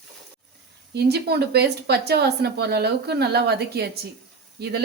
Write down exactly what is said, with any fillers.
இஞ்சி பூண்டு பேஸ்ட் பச்சை வாசனை போகிற அளவுக்கு நல்லா வதக்கியாச்சு. இதில்